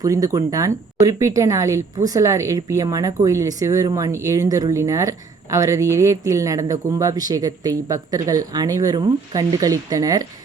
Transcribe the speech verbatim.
புரிந்து கொண்டான். குறிப்பிட்ட நாளில் பூசலார் எழுப்பிய மணக்கோயிலில் சிவபெருமான் எழுந்தருளினார். அவரது இதயத்தில் நடந்த கும்பாபிஷேகத்தை பக்தர்கள் அனைவரும் கண்டுகளித்தனர்.